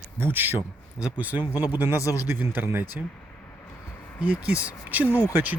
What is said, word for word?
Будь-що записуємо, воно буде назавжди в інтернеті. І якісь чинуха чи